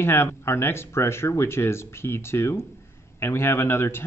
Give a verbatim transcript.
We have our next pressure, which is P two, and we have another